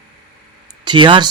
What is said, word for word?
T R